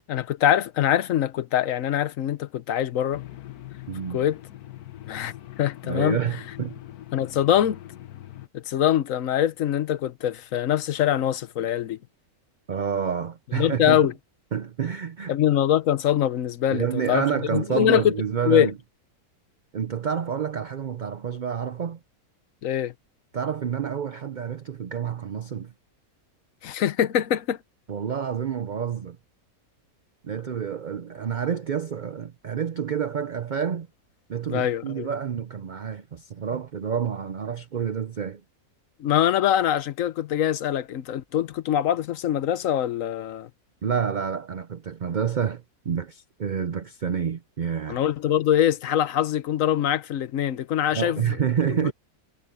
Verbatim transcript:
انا كنت عارف انا عارف انك كنت ع- يعني انا عارف ان انت كنت عايش بره في مم. الكويت. تمام. ايوه. انا اتصدمت اتصدمت لما عرفت ان انت كنت في نفس شارع ناصف والعيال دي. اه. اتصدمت قوي. يا ابني الموضوع كان صدمه بالنسبه لي، يا انت ما ابني تعرفش انا كان المفروض ان صدمه انا كنت في بالنسبه لي أوي. الكويت. انت تعرف اقول لك على حاجه ما تعرفهاش بقى اعرفها. ايه؟ تعرف ان انا اول حد عرفته في الجامعه كان ناصب. والله العظيم ما بهزر. لقيته بي- انا عرفت يس عرفته كده فجاه فاهم. لقيته بيحكي ايوه لي ايوه. بقى انه كان معايا، فاستغربت اللي هو ما نعرفش كل ده ازاي. ما انا بقى انا عشان كده كنت جاي اسالك، انت انتوا انتوا كنتوا مع بعض في نفس المدرسه ولا؟ لا لا لا، انا كنت في مدرسه باكس... آه، باكستانيه انا ياه. قلت برضو ايه، استحاله الحظ يكون ضرب معاك في الاثنين، تكون عا- شايف.